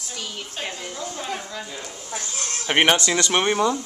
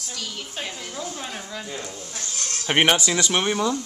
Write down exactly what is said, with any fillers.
Steve, Kevin. Have you not seen this movie, Mom?